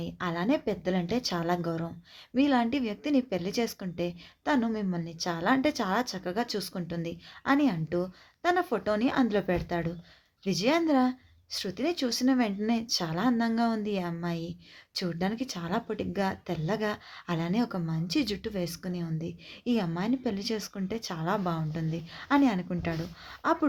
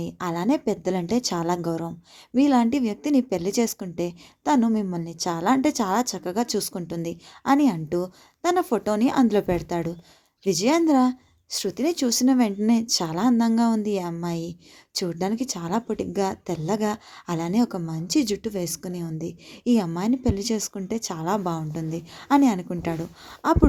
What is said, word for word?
అలానే పెద్దలంటే చాలా గౌరవం. మీలాంటి వ్యక్తిని పెళ్లి చేసుకుంటే తను మిమ్మల్ని చాలా అంటే చాలా చక్కగా చూసుకుంటుంది అని అంటూ తన ఫోటోని అందులో పెడతాడు. విజయేంద్ర శృతిని చూసిన వెంటనే చాలా అందంగా ఉంది ఈ అమ్మాయి, చూడ్డానికి చాలా పొటిగ్గా తెల్లగా అలానే ఒక మంచి జుట్టు వేసుకుని ఉంది, ఈ అమ్మాయిని పెళ్లి చేసుకుంటే చాలా బాగుంటుంది అని అనుకుంటాడు. అప్పుడు